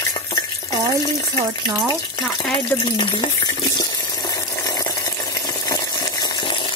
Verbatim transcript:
Oil is hot now. Now add the bhindis.